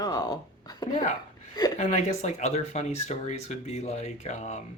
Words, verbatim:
Oh. Yeah. And I guess like other funny stories would be like, um,